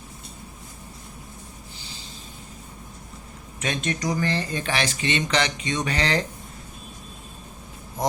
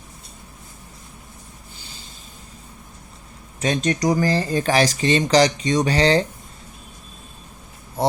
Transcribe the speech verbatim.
twenty two में एक ice cream का क्यूब है